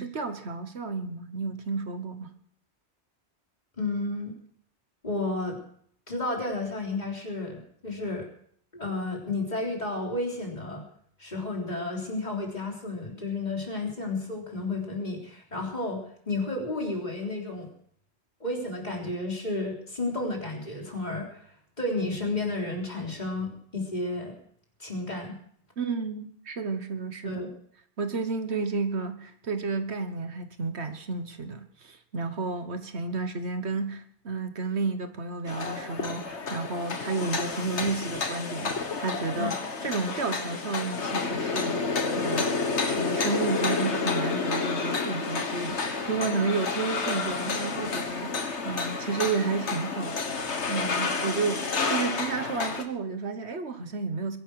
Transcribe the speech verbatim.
是吊桥效应吗？你有听说过吗？嗯，我知道吊桥效应应该是就是呃你在遇到危险的时候，你的心跳会加速，就是你的肾上腺素可能会分泌，然后你会误以为那种危险的感觉是心动的感觉，从而对你身边的人产生一些情感。嗯，是的，是的，是的。对，我最近对这个对这个概念还挺感兴趣的。然后我前一段时间跟嗯、呃跟另一个朋友聊的时候，然后他有一个很有意思的观点，他觉得这种吊桥效应其实是生命中很难得的一个瞬间，如果能有这一瞬间，嗯，其实也还挺好的。嗯，我就听听他说完之后，我就发现，哎，我好像也没有